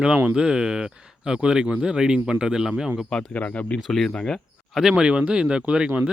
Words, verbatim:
இங்கே தான் வந்து குதிரைக்கு வந்து ரைடிங் பண்ணுறது எல்லாமே அவங்க பார்த்துக்கிறாங்க அப்படின்னு சொல்லியிருந்தாங்க. அதே மாதிரி வந்து இந்த குதிரைக்கு வந்து